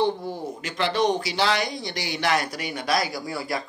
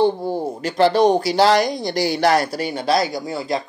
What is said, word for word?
di prado kinai nyedi nai tadi nadai ga mio jak